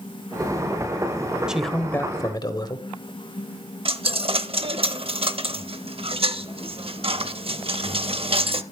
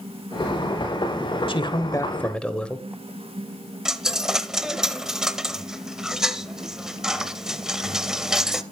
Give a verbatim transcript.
She hung back from it a little.